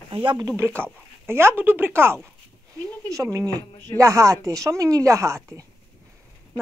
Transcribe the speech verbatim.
А я буду брикав. А я буду брикав. Що мені лягати? Що мені лягати?